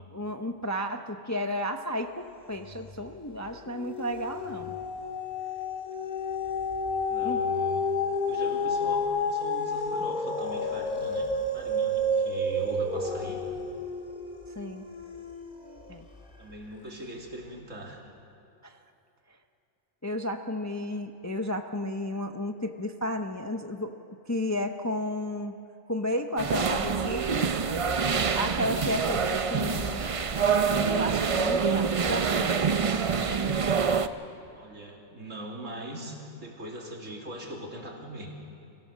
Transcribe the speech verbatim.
um, um prato que era açaí com peixe. Eu sou, acho que não é muito legal, não. Não, eu já vi o pessoal, o pessoal usa farofa também, farinha, né? Farinha, que uva com açaí. Sim. É. Também nunca cheguei a experimentar. Eu já comi, eu já comi uma, um tipo de farinha que é com, com bacon, aquela aquela que é com... Olha, não, mas depois dessa dica eu acho que eu vou tentar comer.